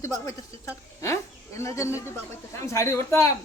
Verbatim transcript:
বাবাইতেছে sir হ্যাঁ এনার জন্য যে বাবাইতেছে আমি সাইডে করতাম